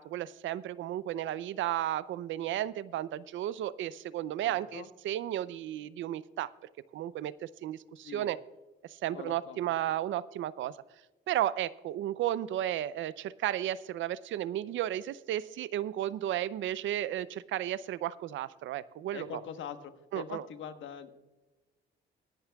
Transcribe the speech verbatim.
Quello è sempre comunque nella vita conveniente e vantaggioso e secondo me anche Certo. segno di di umiltà, perché comunque mettersi in Sì, discussione è sempre certo. un'ottima un'ottima cosa. Però ecco, un conto è, ehm, cercare di essere una versione migliore di se stessi e un conto è invece, ehm, cercare di essere qualcos'altro, ecco, È quello no. qualcos'altro. Ma Mh-mh. infatti guarda